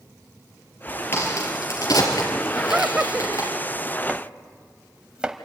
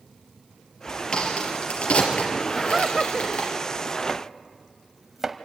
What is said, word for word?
(no speech)